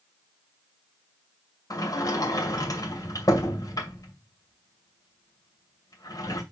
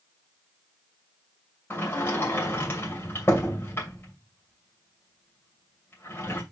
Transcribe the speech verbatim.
(no speech)